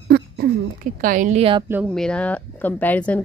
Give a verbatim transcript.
कि काइंडली आप लोग मेरा कंपैरिजन